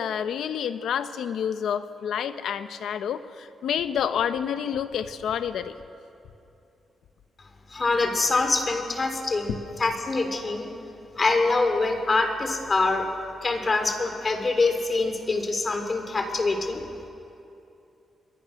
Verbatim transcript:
A really interesting use of light and shadow made the ordinary look extraordinary. Ah, that sounds fantastic, fascinating. I love when artists are can transform everyday scenes into something captivating.